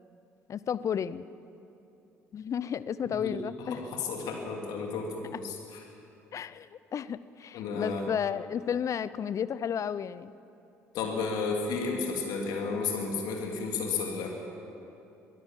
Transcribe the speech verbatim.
stop worrying. اسم طويل ده. حصل انا انا تهت بس بس انا. الفيلم كوميديته حلوة قوي يعني. طب في ايه مسلسلات؟ يعني انا مثلا سمعت ان في مسلسل